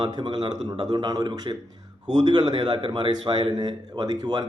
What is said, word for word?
മാധ്യമങ്ങൾ നടത്തുന്നുണ്ട്. അതുകൊണ്ടാണ് ഒരുപക്ഷെ ഹൂതികളുടെ നേതാക്കന്മാരെ ഇസ്രായേലിനെ വധിക്കുവാൻ